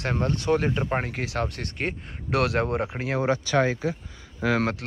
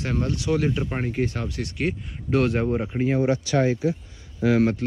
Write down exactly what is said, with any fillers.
M L सौ litre पानी के हिसाब से इसकी डोज है वो रखनी है। और अच्छा एक मतलब